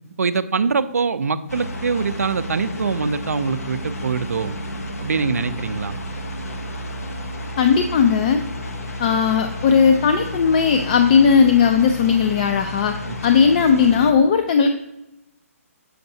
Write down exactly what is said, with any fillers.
இப்போ இத பண்றப்போ, மக்களுக்கே உரித்தான அந்த தனித்துவம் வந்துட்டு அவங்களுக்கு விட்டு போயிடுதோ! அப்பிடின்னு நீங்க நினைக்கிறீங்களா? கண்டிப்பாங்க. ஆ ஒரு தனித்தன்மை அப்பிடின்னு நீங்க வந்து சொன்னீங்க இல்லயா! அழகா. அது என்ன அப்பிடின்னா, ஒவ்வொருத்தங்களுக்கு